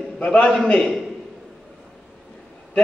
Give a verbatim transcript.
Baba dinleyin.